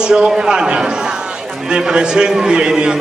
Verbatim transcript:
Ania, de presencia y de